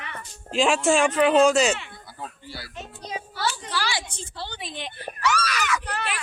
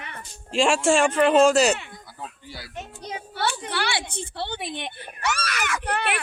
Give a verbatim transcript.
You have to help her hold it. Oh God, she's holding it. Oh God.